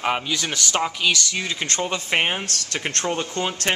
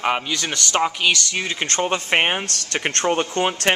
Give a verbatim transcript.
I'm using a stock E C U to control the fans, to control the coolant temp.